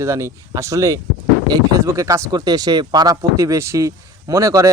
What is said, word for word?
জানি আসলে এই ফেসবুকে কাজ করতে এসে পাড়া প্রতিবেশী মনে করে